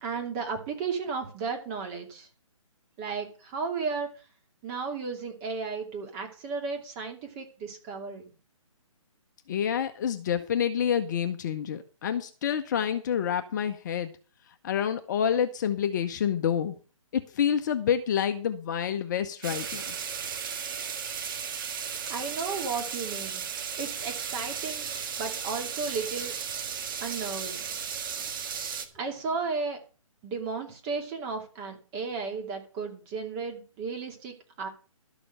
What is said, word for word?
and the application of that knowledge, like how we are now using A I to accelerate scientific discovery. A I is definitely a game changer. I'm still trying to wrap my head around all its implication though. It feels a bit like the Wild West right now. I know what you mean. It's exciting but also little unnerving. I saw a demonstration of an A I that could generate realistic art,